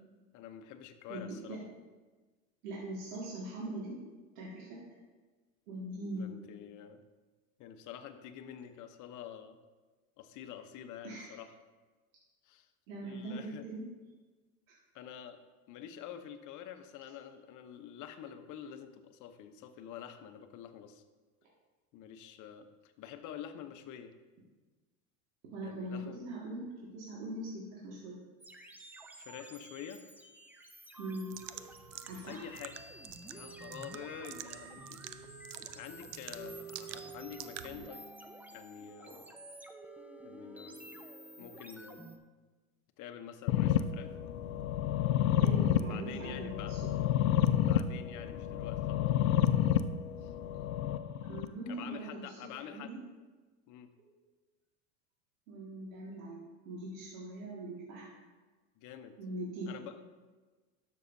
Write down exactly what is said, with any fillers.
أنا ما باحبش الكوارع الصراحة. لأ الصلصة الحمرا دي بتاعة الفتة، ده وادّيني. أنتِ يعني بصراحة أنتِ تيجي منِّك أصالة أصيلة، أصيلة يعني الصراحة. لا ال باحبها جدًا. أنا ما ليش أوي في الكوارع، بس أنا أنا أنا اللحمة اللي باكلها لازم تبقى صافي، صافي اللي هو لحمة، أنا باكل لحمة بس. ما ليش باحب أوي اللحمة المشوية. وأنا يعني كمان كنت لسه لحم هاقول كنت لسه هاقول نفسي في فراخ مشوية. فراخ مشوية؟ إمم، عارفها؟ أي حاجة. يا خرابي! ده أنتِ عندِك عندِك مكان طيب؟ يعني يعني لو ممكن نتقابل مثلًا ونشوي فراخ؟ أيوه طبعًا بعدين يعني فعلًا بع الصبح. بعدين يعني مش دلوقتي طبعًا. آآ ممكن أبقى أعمل نتقابل حد أبقى الصبح أعمل حد كده إمم. ونعمل عادي، نجيب الشواية والفحم جامد. أنا وندّيها. ب